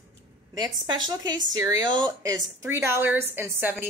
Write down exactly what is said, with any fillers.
That Special K cereal is three dollars and seventy